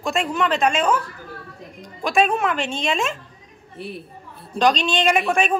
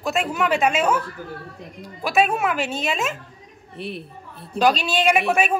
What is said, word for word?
কোথায় ঘুমাবে তাহলে ও? কোথায় ঘুমাবে নিয়ে গেলে? ডগি নিয়ে গেলে কোথায় ঘুমাবে?